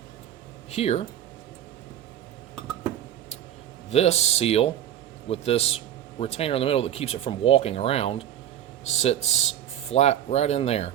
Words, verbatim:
here, this seal with this retainer in the middle that keeps it from walking around sits flat right in there.